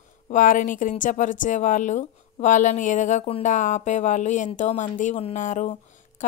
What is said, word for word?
వారిని కించపరిచే వాళ్ళు, వాళ్ళను ఎదగకుండా ఆపేవాళ్ళు ఎంతోమంది ఉన్నారు.